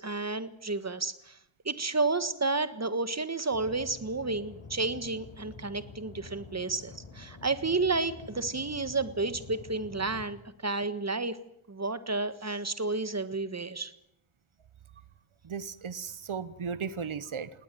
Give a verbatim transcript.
and rivers. It shows that the ocean is always moving, changing, and connecting different places. I feel like the sea is a bridge between land, carrying life, water, and stories everywhere. This is so beautifully said.